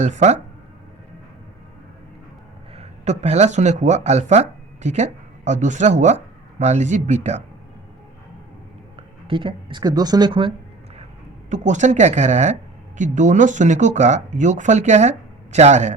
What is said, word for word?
Alpha, तो पहला शून्य हुआ अल्फा, ठीक है, और दूसरा हुआ मान लीजिए बीटा, ठीक है, इसके दो शून्य हुए। तो क्वेश्चन क्या कह रहा है कि दोनों शून्यकों का योगफल क्या है, चार है।